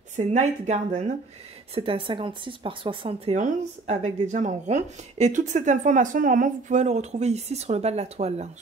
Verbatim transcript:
c'est Night Garden. C'est un cinquante-six par soixante et onze avec des diamants ronds. Et toute cette information, normalement, vous pouvez le retrouver ici sur le bas de la toile.